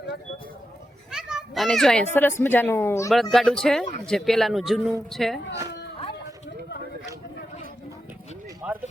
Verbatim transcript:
અને જો અહીંયા સરસ મજાનું બળદગાડું છે જે પેલાનું જૂનું છે.